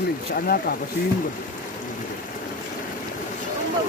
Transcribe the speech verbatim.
Sana ka pa sim ko.